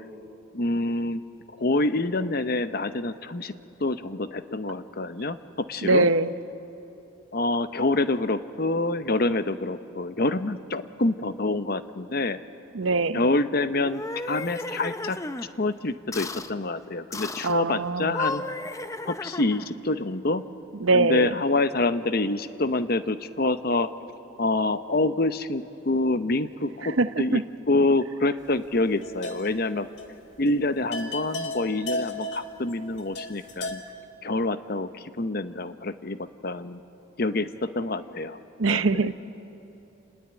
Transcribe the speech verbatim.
음 거의 일 년 내내 낮에는 삼십 도 정도 됐던 것 같거든요, 섭씨로. 네. 어 겨울에도 그렇고 여름에도 그렇고 여름은 쪼끔 더 더운 것 같은데 네. 겨울 되면 밤에 살짝 추워질 때도 있었던 것 같아요. 근데 추워 봤자 한 아. 섭씨 이십 도 정도? 근데 네. 하와이 사람들이 이십 도만 돼도 추워서 어 어그 신고 밍크 코트 입고 그랬던 기억이 있어요. 왜냐하면 일 년에 한 번 뭐 이 년에 한 번 가끔 입는 옷이니깐 겨울 왔다고 기분 낸다고 그렇게 입었던 기억이 있었던 것 같아요. 네. 네.